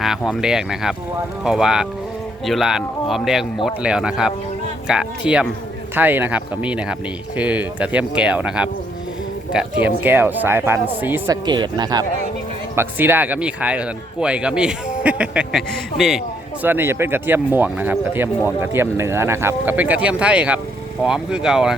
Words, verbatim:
หาหอมแดงนะครับเพราะว่าอยู่ร้านหอมแดงหมดแล้วนะครับกระเทียมไทยนะครับก็มีนะครับนี่คือกระเทียมแก้วนะครับกระเทียมแก้วสายพันธุ์ศรีสะเกษนะครับบักซีดาก็มีขายกันกล้วยก็มี นี่ส่วนนี้จะเป็นกระเทียมม่วงนะครับกระเทียมม่วงกระเทียมเนื้อนะครับก็เป็นกระเทียมไทยครับหอมคือเก่านะครับ